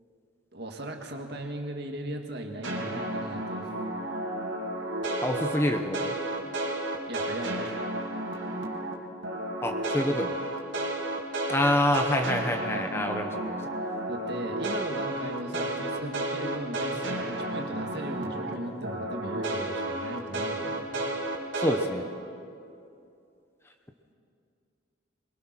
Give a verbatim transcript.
おそらくそのタイミングで入れるやつはいないんじゃないかなと。あ、遅すぎるってこと？いや、早い。あ、そういうことだ。ああ、はいはいはいはい。あ、わかりました。だって、今の段階のさ、フェイスブックテレビのベースでいちポイント出せるような状況になってるのが多分有利でしかないと思う。そうですね。